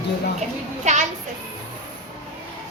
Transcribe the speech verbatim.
चालीस